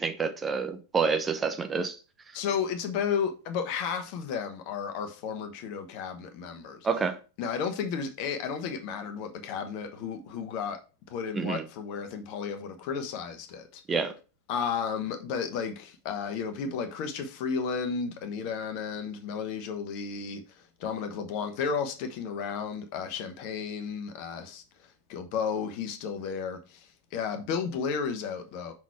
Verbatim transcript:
think that uh, Poilievre's assessment is? So it's about about half of them are, are former Trudeau cabinet members. Okay. Now I don't think there's a I don't think it mattered what the cabinet who who got put in mm-hmm. what for where. I think Poilievre would have criticized it. Yeah. Um, but like uh, you know, people like Chrystia Freeland, Anita Anand, Melanie Joly, Dominic LeBlanc, they're all sticking around. Uh, Champagne, uh, Guilbeault, he's still there. Yeah, Bill Blair is out though.